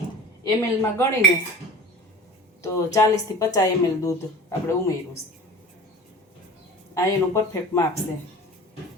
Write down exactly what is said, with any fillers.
એમએલમાં ગણીને તો ચાલીસથી પચાસ એમએલ દૂધ આપણે ઉમેર્યું છે. આ એનું પરફેક્ટ માપ છે.